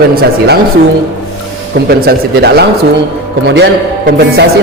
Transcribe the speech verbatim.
kompensasi langsung, kompensasi tidak langsung, kemudian kompensasi